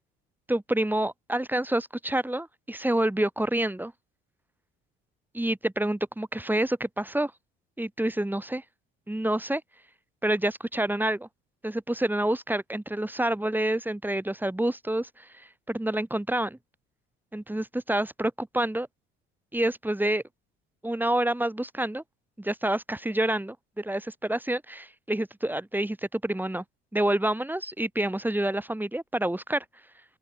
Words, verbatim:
Tu primo alcanzó a escucharlo y se volvió corriendo y te preguntó cómo que fue eso, qué pasó. Y tú dices, no sé, no sé, pero ya escucharon algo. Entonces se pusieron a buscar entre los árboles, entre los arbustos, pero no la encontraban. Entonces te estabas preocupando y después de una hora más buscando, ya estabas casi llorando de la desesperación. Le dijiste, a tu- le dijiste a tu primo, no, devolvámonos y pidamos ayuda a la familia para buscar.